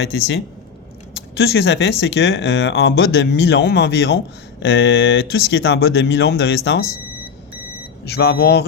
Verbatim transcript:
ici. Tout ce que ça fait, c'est que euh, en bas de mille ohms environ, euh, tout ce qui est en bas de mille ohms de résistance, je vais avoir